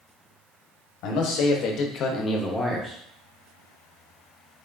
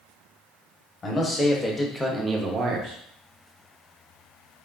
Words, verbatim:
I must say if they did cut any of the wires.